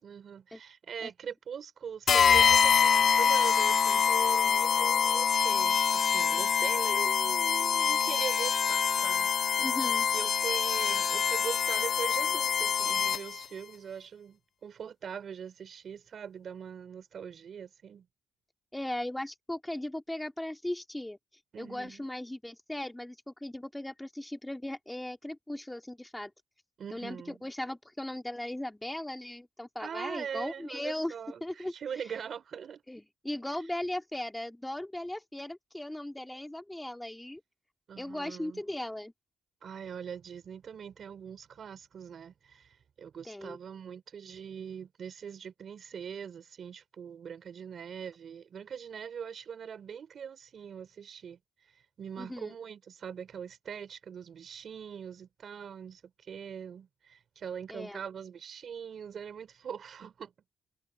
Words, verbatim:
Aham. É É, é Crepúsculo seria tipo aquela quando eu era adolescente eu li, mas eu não gostei. Assim, gostei, mas eu não não queria gostar, sabe. Uhum. E eu fui eu fui gostar depois de adulta, assim, de ver os filmes, eu acho confortável de assistir, sabe, dá uma nostalgia, assim. É, eu acho que qualquer dia eu vou pegar pra assistir. Eu gosto Uhum. mais de ver série, mas acho que qualquer dia eu vou pegar pra assistir pra ver, eh, Crepúsculo, assim, de fato. Eu lembro que eu Uhum. gostava porque o nome dela era Isabela, né, então falava: Ah, "Ah, igual o é? Olha meu". só, que legal. Igual Bela e a Fera, adoro Bela e a Fera, porque o nome dela é Isabela e eu gosto muito Aham. dela. Ai, olha, a Disney também tem alguns clássicos, né. Eu Tem. gostava muito de desses de princesa, assim, tipo Branca de Neve. Branca de Neve eu acho que quando era bem criancinha eu assisti. Me marcou Uhum. muito, sabe, aquela estética dos bichinhos e tal, não sei o quê, que ela É. encantava os bichinhos, era muito fofo.